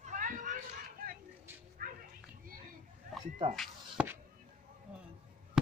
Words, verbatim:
Sita.